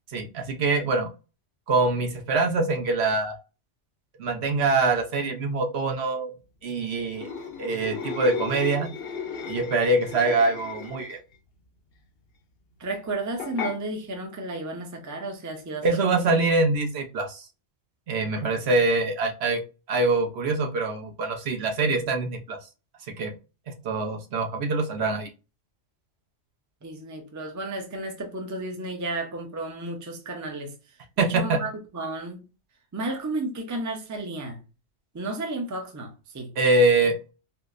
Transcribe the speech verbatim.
Sí, así que bueno, con mis esperanzas en que la mantenga la serie el mismo tono y eh, tipo de comedia, y yo esperaría que salga algo muy bien. ¿Recuerdas en dónde dijeron que la iban a sacar? O sea, si va a ser Eso va a como... salir en Disney Plus. Eh, me parece a- a- algo curioso, pero bueno, sí, la serie está en Disney Plus, así que estos nuevos capítulos saldrán ahí. Disney Plus. Bueno, es que en este punto Disney ya compró muchos canales. De hecho, Malcolm. ¿Malcolm en qué canal salía? No salía en Fox, no. Sí. Eh,